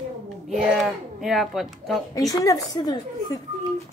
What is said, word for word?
Yeah, yeah, but don't, you shouldn't have scissors.